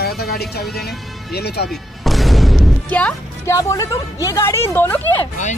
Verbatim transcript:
आया था गाड़ी की चाबी देने, ये लो चाबी। क्या क्या बोले तुम? ये गाड़ी इन दोनों की है?